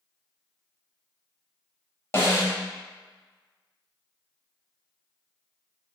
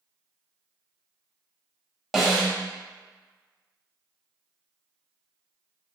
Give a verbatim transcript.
(no speech)